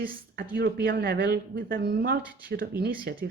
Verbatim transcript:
at European level with a multitude of initiatives